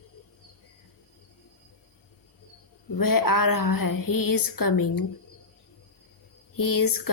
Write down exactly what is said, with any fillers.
वह आ रहा है, he is coming, he is